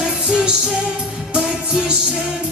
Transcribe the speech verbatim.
Потише, потише.